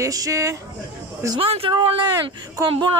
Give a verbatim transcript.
Esce. Svanterollen con buona